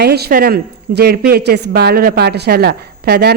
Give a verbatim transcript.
Maheshwaram ZPHS బాలుర పాఠశాల ప్రధాన